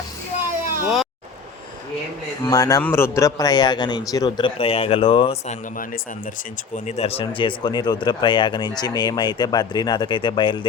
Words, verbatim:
మనం రుద్రప్రయాగ నుంచి రుద్రప్రయాగలో సంగమాన్ని సందర్శించుకొని దర్శనం చేసుకొని రుద్రప్రయాగ నుంచి మేమైతే బద్రీనాథ్కి అయితే బయలుదేరి